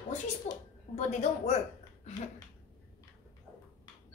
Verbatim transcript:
What's she supposed? But they don't work.